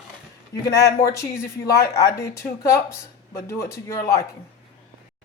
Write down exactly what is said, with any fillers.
You can add more cheese if you like. I did two cups, but do it to your liking.